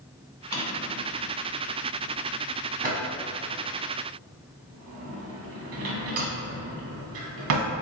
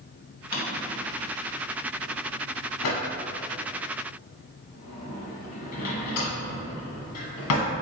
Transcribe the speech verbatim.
(no speech)